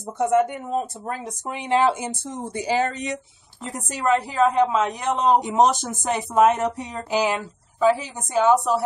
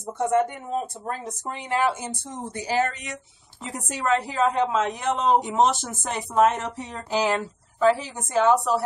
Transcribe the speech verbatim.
because I didn't want to bring the screen out into the area. You can see right here I have my yellow Emotion Safe light up here, and right here you can see I also have